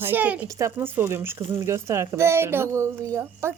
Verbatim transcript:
Hareket şey, kitap nasıl oluyormuş kızım, bir göster arkadaşlarına. Böyle oluyor. Bak